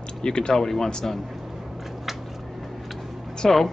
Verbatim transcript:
you can tell what he wants done. So